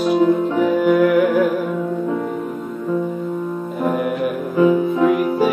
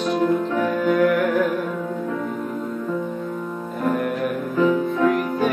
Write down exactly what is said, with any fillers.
to carry everything.